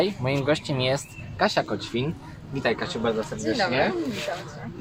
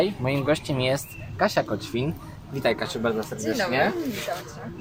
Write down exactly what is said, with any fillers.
Moim gościem jest Kasia Koćwin. Witaj, Kasiu, bardzo serdecznie. Dzień dobry, witam cię.